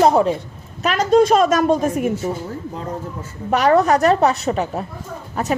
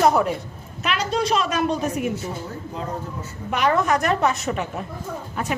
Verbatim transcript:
শহরের কানের দুল সহ দাম বলতেছি কিন্তু বারো হাজার পাঁচশো টাকা। আচ্ছা